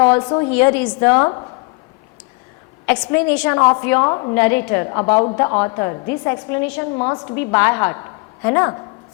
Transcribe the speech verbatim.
Also here is the explanation of your narrator about the author. This explanation must be by heart, है ना.